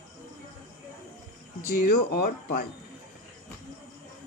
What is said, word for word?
Zero और पाई।